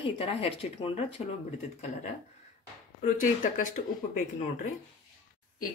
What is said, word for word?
ಈ ಥರ ಹೆರ್ಚಿಟ್ಕೊಂಡ್ರೆ ಚಲೋ ಬಿಡ್ತೈತೆ ಕಲರ್. ರುಚಿಗೆ ತಕ್ಕಷ್ಟು ಉಪ್ಪು ಬೇಕು ನೋಡ್ರಿ. ಈಗ